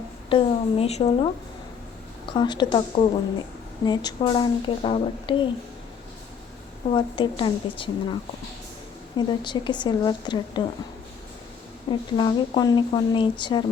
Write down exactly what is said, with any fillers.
మీషోలో కాస్ట్ తక్కువగా ఉంది, నేర్చుకోవడానికే కాబట్టి వర్త్ ఇట్ అనిపించింది నాకు. ఇది వచ్చేకి సిల్వర్ థ్రెడ్, ఇట్లాగే కొన్ని కొన్ని ఇచ్చారు.